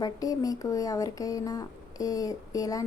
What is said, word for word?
బట్టి మీకు ఎవరికైనా ఏ ఎలాంటి